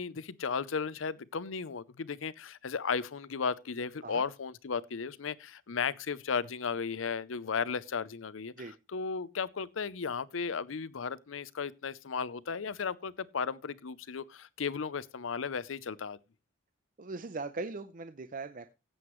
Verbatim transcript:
देखिए चाल-चलन शायद कम नहीं हुआ क्योंकि देखें ऐसे आईफ़ोन की बात की जाए फिर हाँ, हाँ। और फ़ोन्स की बात की जाए उसमें मैगसेफ चार्जिंग आ गई है, जो वायरलेस चार्जिंग आ गई है। जी। तो क्या आपको लगता है कि यहाँ पे अभी भी भारत में इसका इतना इस्तेमाल होता है या फिर आपको लगता है पारंपरिक रूप से जो केबलों का इस्तेमाल है वैसे ही चलता है आज भी? वैसे ज़्या कई लोग मैंने देखा है मैक